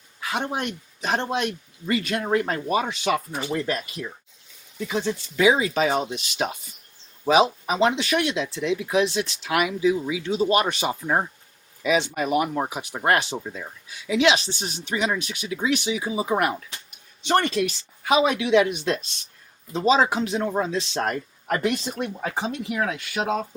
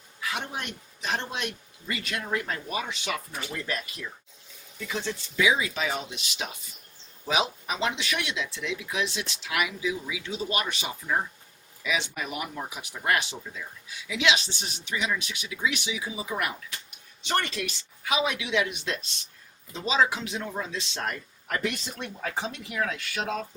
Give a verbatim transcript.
how do I, how do I regenerate my water softener way back here? Because it's buried by all this stuff. Well, I wanted to show you that today because it's time to redo the water softener as my lawnmower cuts the grass over there. And yes, this is in three hundred sixty degrees, so you can look around. So in any case, how I do that is this. The water comes in over on this side. I basically, I come in here and I shut off